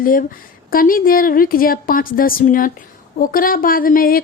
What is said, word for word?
लेब, कनी देर रुक जाए पाँच दस मिनट। ओकरा बाद में एक